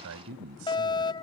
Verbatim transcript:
I didn't see it.